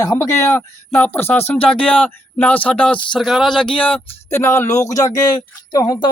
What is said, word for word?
ਹੰਭ ਗਏ ਆ, ਨਾ ਪ੍ਰਸ਼ਾਸਨ ਜਾਗਿਆ, ਨਾ ਸਾਡਾ ਸਰਕਾਰਾਂ ਜਾਗੀਆਂ ਤੇ ਨਾ ਲੋਕ ਜਾਗੇ ਤੇ ਹੁਣ ਤਾਂ